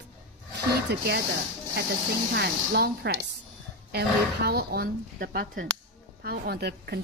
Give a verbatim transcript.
key together at the same time, long press, and we power on the button, power on the control.